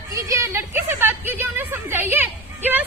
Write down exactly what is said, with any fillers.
कीजिए, लड़के से बात कीजिए, उन्हें समझाइए कि वह